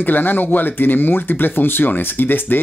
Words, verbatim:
que la Nano Wallet tiene múltiples funciones y desde